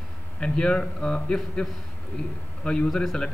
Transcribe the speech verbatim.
And here uh, if if a user is selecting